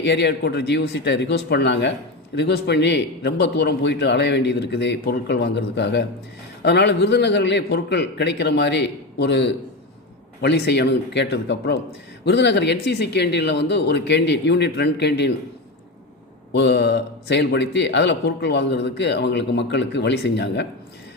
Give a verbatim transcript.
Area head quarter ஜிஓசிட்ட request பண்ணாங்க. Request பண்ணி ரொம்ப தூரம் போயிட்டு அலைய வேண்டியது இருக்குது பொருட்கள் வாங்கிறதுக்காக. அதனால் விருதுநகர்லேயே பொருட்கள் கிடைக்கிற மாதிரி ஒரு வழி செய்யணும் கேட்டதுக்கப்புறம் விருதுநகர் என்சிசி கேண்டீனில் வந்து ஒரு கேண்டீன் யூனிட் ரெண்டு கேண்டீன் செயல்படுத்தி அதில் பொருட்கள் வாங்குறதுக்கு அவங்களுக்கு மக்களுக்கு வழி செஞ்சாங்க.